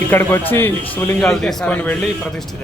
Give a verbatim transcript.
ఇక్కడికి వచ్చి శివలింగాలు తీసుకొని వెళ్ళి ప్రతిష్ఠ